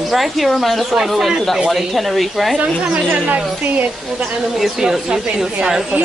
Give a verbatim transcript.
Right here remind us when we went to that one in Tenerife, right? Sometimes mm-hmm. I don't like see it, all the animals. You feel, you feel sorry for them.